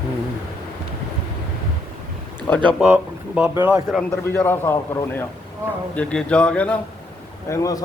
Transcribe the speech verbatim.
ਅੱਜ ਆਪਾਂ ਬਾਬੇ ਵਾਲਾ ਅਸ਼ਰ ਅੰਦਰ ਵੀ ਜਰਾ ਸਾਫ਼ ਕਰਾਉਂਦੇ ਆ। ਜੇ ਗੇਜਾ ਆ ਗਿਆ ਨਾ ਇਹਨੂੰ